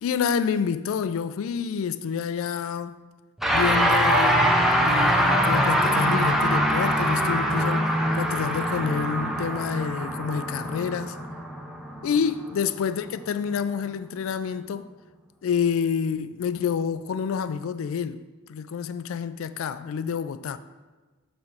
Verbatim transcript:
Y una vez me invitó, yo fui y estuve allá viendo yo estuve practicando con él un tema de, como de carreras. Y después de que terminamos el entrenamiento, eh, me llevó con unos amigos de él, porque él conoce mucha gente acá, él es de Bogotá.